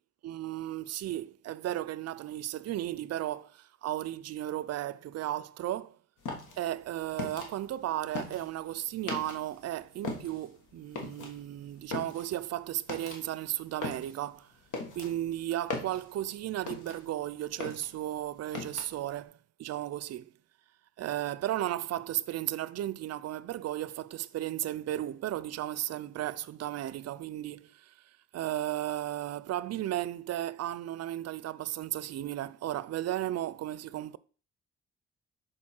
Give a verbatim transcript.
Mm, sì, è vero che è nato negli Stati Uniti, però ha origini europee più che altro e eh, a quanto pare è un agostiniano e in più, mm, diciamo così, ha fatto esperienza nel Sud America, quindi ha qualcosina di Bergoglio, cioè il suo predecessore, diciamo così. Eh, però non ha fatto esperienza in Argentina come Bergoglio, ha fatto esperienza in Perù, però diciamo è sempre Sud America, quindi eh, probabilmente hanno una mentalità abbastanza simile. Ora vedremo come si comporta.